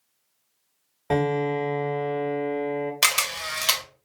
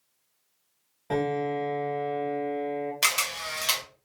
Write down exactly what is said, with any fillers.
(no speech)